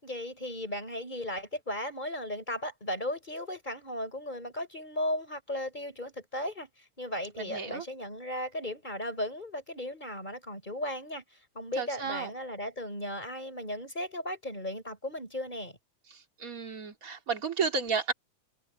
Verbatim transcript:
Vậy thì bạn hãy ghi lại kết quả mỗi lần luyện tập á, và đối chiếu với phản hồi của người mà có chuyên môn hoặc là tiêu chuẩn thực tế ha. Như vậy Mình thì á, bạn hiểu. sẽ nhận ra cái điểm nào đã vững và cái điểm nào mà nó còn chủ quan nha. Không biết Thật á, bạn sao? á, là đã từng nhờ ai mà nhận xét cái quá trình luyện tập của mình chưa nè? Ừm, mình cũng chưa từng nhờ